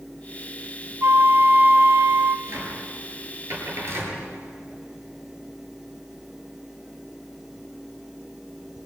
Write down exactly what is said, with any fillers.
(no speech)